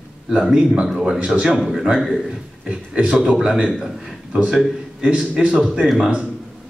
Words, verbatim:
la misma globalización, porque no es que es, es otro planeta. Entonces, es, esos temas